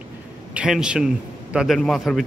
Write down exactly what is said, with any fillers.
tension তাদের মাথার ভিতরে